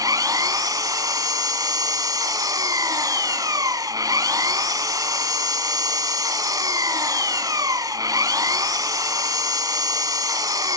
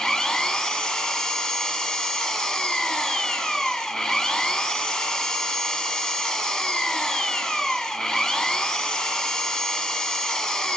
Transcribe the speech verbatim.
(no speech)